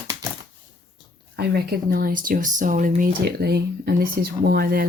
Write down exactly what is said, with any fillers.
I recognised your soul immediately, and this is why they're